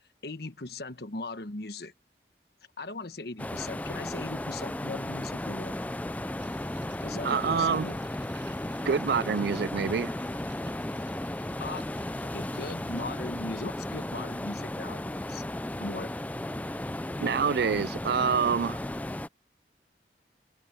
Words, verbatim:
eighty percent of modern music. I don't want to say eighty percent. Can I say eighty percent of modern music? Um, good modern music, maybe. Uh, good modern music. What's good modern music nowadays? Nowadays, um...